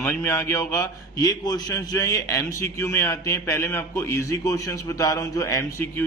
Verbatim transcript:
समझ में आ गया होगा। ये क्वेश्चंस जो है ये एमसीक्यू में आते हैं। पहले मैं आपको इजी क्वेश्चंस बता रहा हूँ जो एमसीक्यू